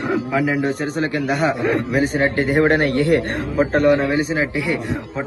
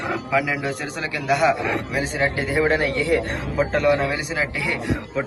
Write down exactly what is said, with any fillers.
పన్నెండు శిరసుల కింద వెలిసినట్టి దేవుడనయ్యే, పొట్టలోన వెలిసినట్టి